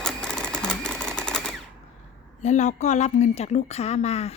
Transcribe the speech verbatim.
แล้วเราก็รับเงินจากลูกค้ามา